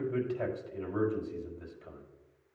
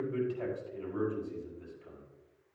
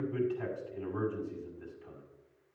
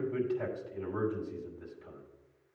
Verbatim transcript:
good text in emergencies of this kind.